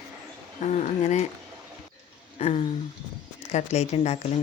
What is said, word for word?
അങ്ങനെ കട്ട്ലേറ്റ് ഉണ്ടാക്കലും